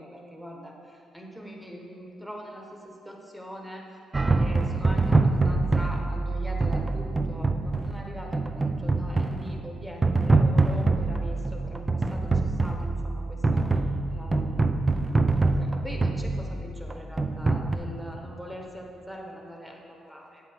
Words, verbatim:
perché guarda, anch'io mi, mi- mi trovo nella stessa situazione e sono anche abbastanza annoiata dal tutto. Non sono arrivata al punto da- di odiare il mio lavoro per adesso, perché in passato c'è stata insomma questa... eh, Poi non c'è cosa peggiore in realtà del non volersi alzare per andare a lavorare.